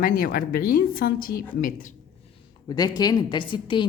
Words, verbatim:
ثمانية وأربعين سنتيمتر. وده كان الدرس التاني.